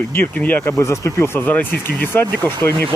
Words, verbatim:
Гиркин якобы заступился за российских десантников, что им не